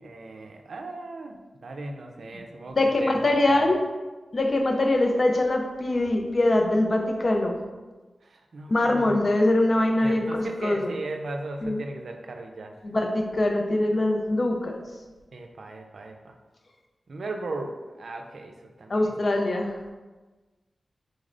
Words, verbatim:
Eh, ah, dale, no sé, supongo que ¿De qué tres. material, de qué material está hecha la pi- piedad del Vaticano? No, Mármol, debe ser una vaina bien es, es que sí, sí, costosa. eso, eso tiene que ser caro y ya. Vaticano tiene las lucas. Epa, epa, epa. Melbourne. Ah, ok, eso también es. Australia.